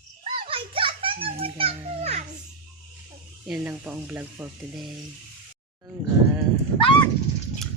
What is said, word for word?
Ayan guys. Yan lang po ang vlog for today. Hanggang